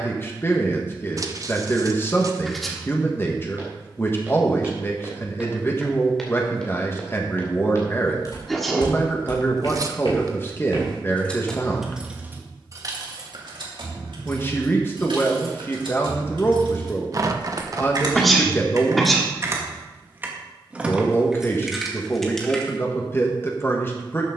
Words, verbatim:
experience is that there is something in human nature which always makes an individual recognize and reward merit, no matter under what color of skin merit is found. When she reached the well, she found that the rope was broken, on which she could get no water. For a location before we opened up a pit that furnished brick